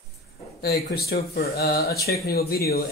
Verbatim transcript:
Hey Christopher, uh, I checked your video